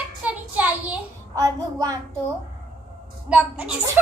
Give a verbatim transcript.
चाहिए और भगवान तो डॉक्टर